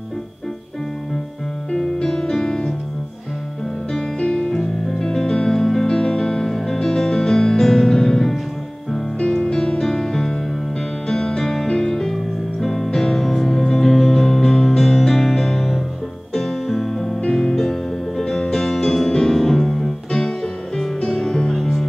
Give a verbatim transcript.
(no speech)